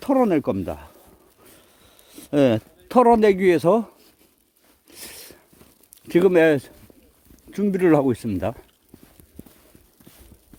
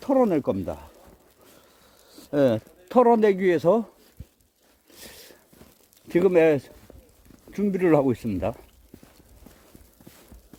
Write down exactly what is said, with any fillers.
털어낼 겁니다. 예, 털어내기 위해서 지금 준비를 하고 있습니다.